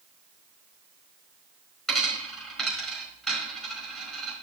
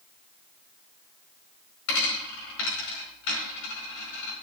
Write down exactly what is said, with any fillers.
(no speech)